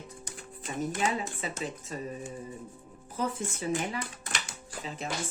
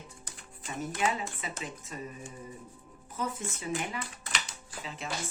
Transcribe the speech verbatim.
familial, ça peut être euh, professionnel. Je vais regarder